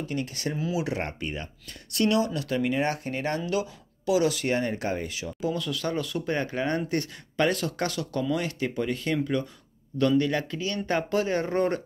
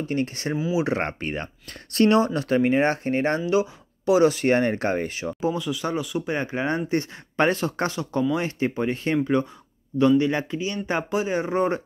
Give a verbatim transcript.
tiene que ser muy rápida. Si no, nos terminará generando porosidad en el cabello. Podemos usar los super aclarantes para esos casos como este, por ejemplo, donde la clienta por error